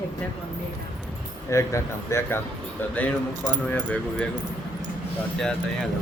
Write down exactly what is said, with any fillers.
એક ઢાંકણ બે કામ તો દહીં મૂકવાનું એ ભેગું ભેગું તો અત્યારે તો અહીંયા